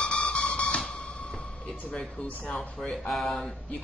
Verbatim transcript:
It's a very cool sound for it. Um, you